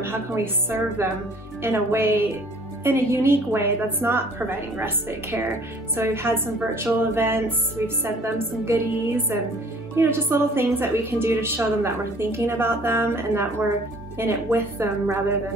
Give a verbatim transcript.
How can we serve them in a way, in a unique way that's not providing respite care? So we've had some virtual events, we've sent them some goodies and, you know, just little things that we can do to show them that we're thinking about them and that we're in it with them rather than